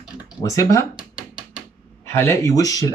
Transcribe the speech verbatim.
واسيبها هلاقي وش